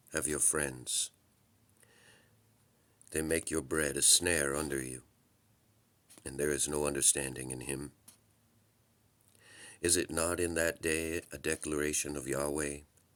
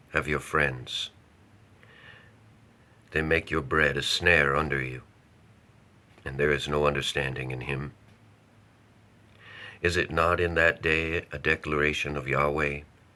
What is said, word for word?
of your friends. They make your bread a snare under you, and there is no understanding in him. Is it not in that day a declaration of Yahweh